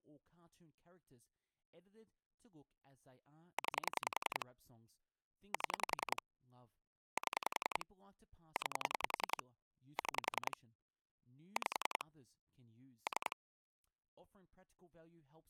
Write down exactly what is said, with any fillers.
or cartoon characters edited to look as they are dancing to rap songs, things young people love. People like to pass along particular useful information, news others can use. Offering practical value helps